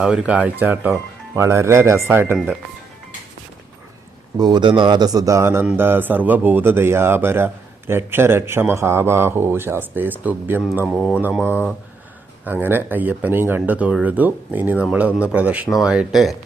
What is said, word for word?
ആ ഒരു കാഴ്ച കേട്ടോ വളരെ രസമായിട്ടുണ്ട്. ഭൂതനാഥ സദാനന്ദ സർവഭൂതദയാപര രക്ഷ രക്ഷ മഹാബാഹോ ശാസ്തേസ്തുഭ്യം നമോ നമ. അങ്ങനെ അയ്യപ്പനെയും കണ്ടു തൊഴുതു. ഇനി നമ്മൾ ഒന്ന് പ്രദക്ഷിണമായിട്ട്